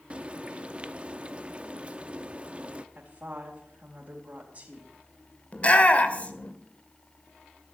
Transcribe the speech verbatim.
At five, her mother brought tea. Ass!